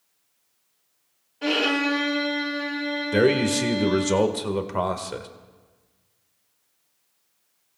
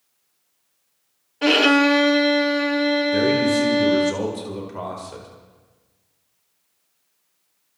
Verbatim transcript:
There you see the results of the process.